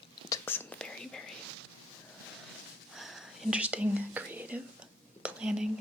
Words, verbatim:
took some very, very uh, interesting creative planning